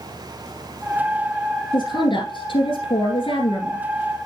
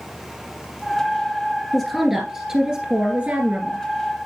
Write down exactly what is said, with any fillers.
His conduct to his poor was admirable.